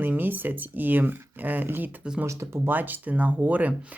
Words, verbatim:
місяць, і лід ви зможете побачити на гори,